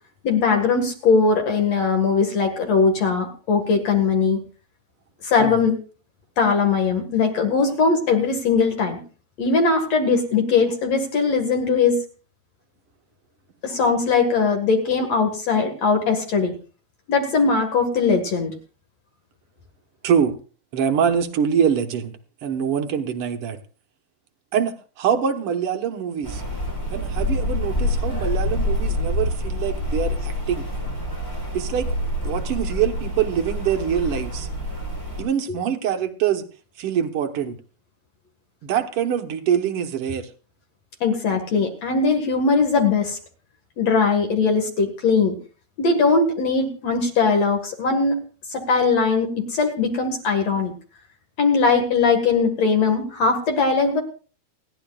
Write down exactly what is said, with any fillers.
The background score in uh, movies like Roja, OK Kanmani, Sarvam Talamayam, like goosebumps every single time. Even after this decades, we still listen to his songs like uh, They Came Outside Out Yesterday. That's the mark of the legend. True, Rahman is truly a legend, and no one can deny that. And how about Malayalam movies? And have you ever noticed how Malayalam movies never feel like they are acting? It's like watching real people living their real lives. Even small characters feel important. That kind of detailing is rare. Exactly, and their humor is the best. Dry, realistic, clean. They don't need punch dialogues. One subtle line itself becomes ironic. And like like in Premium, half the dialogue